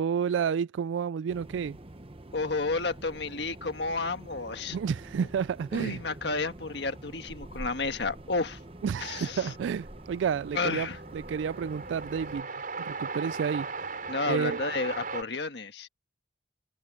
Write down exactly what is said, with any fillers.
Hola David, ¿cómo vamos? ¿Bien o qué? Hola Tommy Lee, ¿cómo vamos? Uy, me acabé de aporrear durísimo con la mesa. Uf. Oiga, le quería, le quería preguntar, David, recupérese ahí. No, Eh, hablando de aporreones.